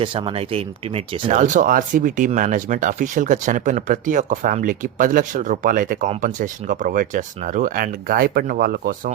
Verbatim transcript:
చేశామని అయితే ఇంటిమేట్ చేశారు. Also RCB team management official గా చనిపోయిన ప్రతి ఒక్క ఫ్యామిలీకి పది లక్షల రూపాయలు అయితే కాంపెన్సేషన్ గా ప్రొవైడ్ చేస్తున్నారు. అండ్ గాయపడిన వాళ్ళ కోసం